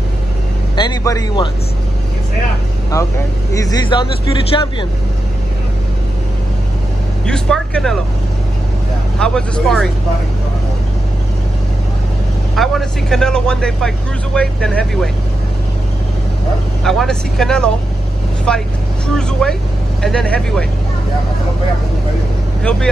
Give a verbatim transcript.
Anybody he wants. Yes, I am. Okay. He's, he's the undisputed champion. Yeah. You sparred Canelo. Yeah. How was the so sparring? I want to see Canelo one day fight cruiserweight, then heavyweight. Huh? I want to see Canelo fight cruiserweight and then heavyweight. Yeah, he'll be